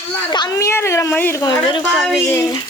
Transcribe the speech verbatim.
கம்மியா இருக்கிற மாதிரி இருக்கும்.